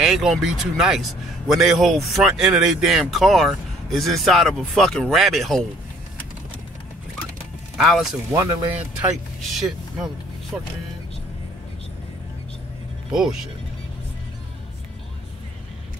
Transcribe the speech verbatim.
ain't gonna be too nice when they whole front end of their damn car is inside of a fucking rabbit hole. Alice in Wonderland type shit, motherfucking ass. Bullshit.